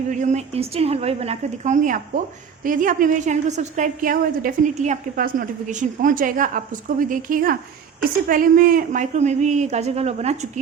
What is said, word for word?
Video में instant हलवाई बनाकर दिखाऊंगी आपको। तो यदि आपने मेरे चैनल को सब्सक्राइब किया हुआ है तो डेफिनेटली आपके पास नोटिफिकेशन पहुंच जाएगा, आप उसको भी देखिएगा। इससे पहले मैं माइक्रो में भी ये गाजर का हलवा बना चुकी